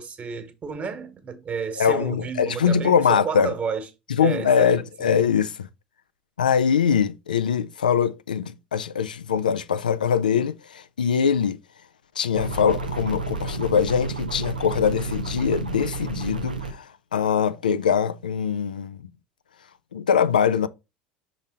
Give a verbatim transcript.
Você, tipo, né, é, É ser um, ouvido é tipo um muito bem com o seu diplomata. porta-voz. Tipo um, É, é, sim, é sim. isso. Aí ele falou, ele, as, as voluntários passaram a casa dele e ele tinha falado, como compartilhou com a gente, que tinha acordado esse dia decidido a pegar um, um trabalho